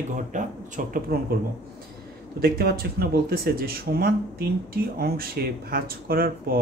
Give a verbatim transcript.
ঘরটা ছকটা পূরণ করব। তো দেখতে পাচ্ছ এখানে বলতেছে যে সমান তিনটি অংশে ভাঁজ করার পর